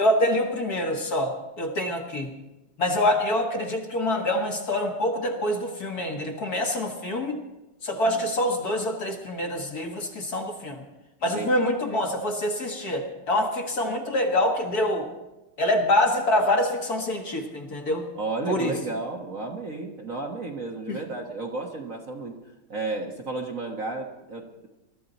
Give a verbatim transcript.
Eu até li o primeiro só, eu tenho aqui. Mas eu, eu acredito que o mangá é uma história um pouco depois do filme ainda. Ele começa no filme, só que eu acho que só os dois ou três primeiros livros que são do filme. Mas Sim. o filme é muito bom, se você assistir. É uma ficção muito legal que deu... Ela é base para várias ficções científicas, entendeu? Olha, Por que isso. legal. Eu amei. Não, amei mesmo, de verdade. Eu gosto de animação muito. É, você falou de mangá, eu